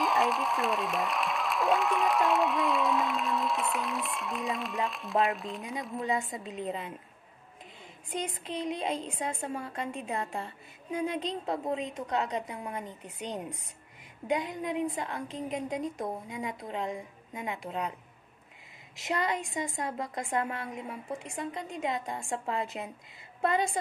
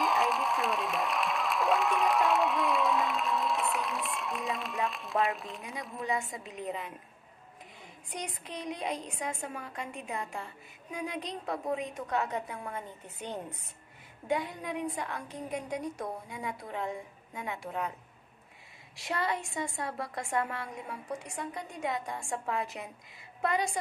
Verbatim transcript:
ay di Florida o ang tinatawag ngayon ng mga netizens bilang Black Barbie na nagmula sa biliran. Si Skelly ay isa sa mga kandidata na naging paborito kaagad ng mga netizens dahil na rin sa angking ganda nito na natural na natural. Siya ay sasabak kasama ang limampu't isang kandidata sa pageant para sa